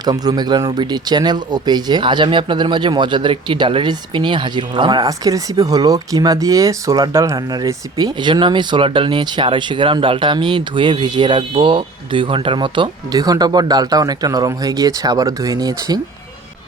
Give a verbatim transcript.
Welcome to মেঘলানুর BD channel ও পেজে। আজ আমি আপনাদের মাঝে মজাদার একটি ডালের রেসিপি নিয়ে হাজির হলাম। আমার আজকের রেসিপি হলো কিমা দিয়ে ছোলার ডাল রান্নার রেসিপি। এই জন্য আমি ছোলার ডাল নিয়েছি আড়াইশো গ্রাম। ডালটা আমি ধুয়ে ভিজিয়ে রাখবো দুই ঘন্টার মতো। দুই ঘন্টা পর ডালটা অনেকটা নরম হয়ে গিয়েছে, আবার ধুয়ে নিয়েছি।